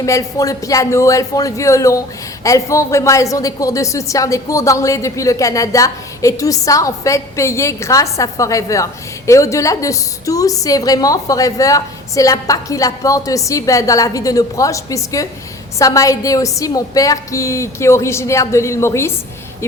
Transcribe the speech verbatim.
Mais elles font le piano, elles font le violon, elles font vraiment, elles ont des cours de soutien, des cours d'anglais depuis le Canada et tout ça en fait payé grâce à Forever. Et au-delà de tout, c'est vraiment Forever, c'est l'impact qu'il apporte aussi ben, dans la vie de nos proches puisque ça m'a aidé aussi mon père qui, qui est originaire de l'île Maurice.